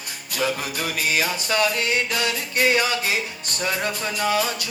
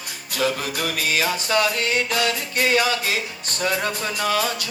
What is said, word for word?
जब दुनिया सारे डर के आगे सर अपना